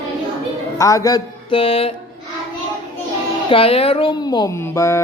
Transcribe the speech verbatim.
അകത്ത് കയറും മുമ്പ്